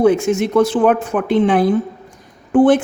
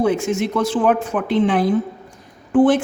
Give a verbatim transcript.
x is equals to what? forty-nine. two x